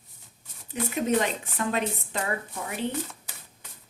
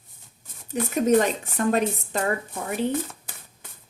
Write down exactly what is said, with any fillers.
This could be like somebody's third party.